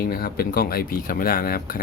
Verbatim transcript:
นะครับเป็นกล้อง ไอ พี Camera นะครับ